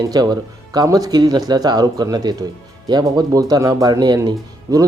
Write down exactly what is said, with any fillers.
यांच्यावर कामच केली नसल्याचा आरोप करण्यात येतोय। याबाबत बोलताना बारणे यांनी विरोधी